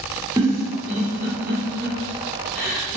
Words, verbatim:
(no speech)